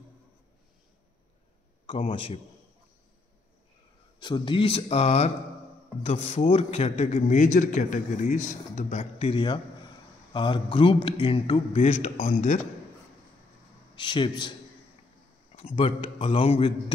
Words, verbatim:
comma shape. So these are the four category, major categories the bacteria are grouped into based on their shapes. But along with